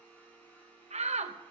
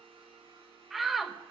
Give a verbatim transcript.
Ow!